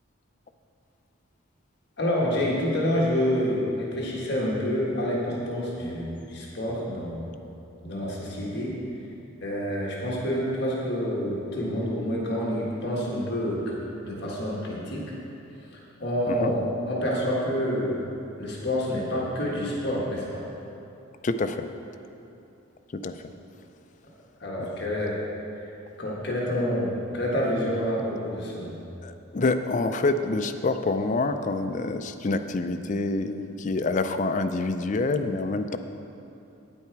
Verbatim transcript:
Alors, Jay, tout à l'heure, je réfléchissais un peu à l'importance du, du sport dans, dans la société. Euh, je pense que presque tout le monde, au moins quand on y pense un peu de façon critique, Mhm. on, on perçoit que le sport, ce n'est pas que du sport, n'est-ce pas? Tout à fait, tout à fait. Alors, quelle est, quand- quelle est ton- quelle est ta vision à propos de cela? Ben, en fait, le sport pour moi, quand, euh, c'est une activité qui est à la fois individuelle, mais en même temps